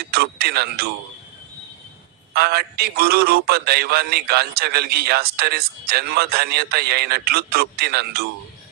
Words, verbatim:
తృప్తినందు ఆ అట్టి గురు రూప దైవాన్ని గాంచగలిగి యాస్టరిస్క్ జన్మ ధన్యత అయినట్లు తృప్తినందు